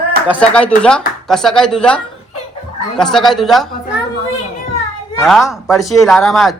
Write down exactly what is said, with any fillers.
कसा काय तुझा कसा काय तुझा कसा काय तुझा हा पडशील आरामात.